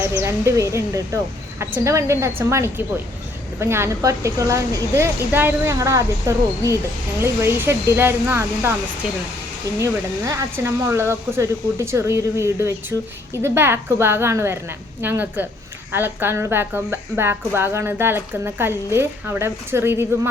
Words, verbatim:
രണ്ട് പേരുണ്ട് കേട്ടോ. അച്ഛൻ്റെ വണ്ടി ഉണ്ട്, അച്ഛൻ പണിക്ക് പോയി. ഇപ്പം ഞാനിപ്പോൾ ഒറ്റയ്ക്കുള്ള ഇത് ഇതായിരുന്നു ഞങ്ങളുടെ ആദ്യത്തെ റൂം വീട്. ഞങ്ങൾ ഇവിടെ ഈ ഷെഡിലായിരുന്നു ആദ്യം താമസിച്ചിരുന്നത്. പിന്നെ ഇവിടുന്ന് അച്ഛനമ്മ ഉള്ളതൊക്കെ സ്വരുക്കൂട്ടി ചെറിയൊരു വീട് വെച്ചു. ഇത് ബാക്ക് ഭാഗമാണ് വരുന്നത്, ഞങ്ങൾക്ക് അലക്കാനുള്ള ബാക്ക് ബാക്ക് ഭാഗമാണ്. ഇത് അലക്കുന്ന കല്ല് അവിടെ ചെറിയ രീതിയിൽ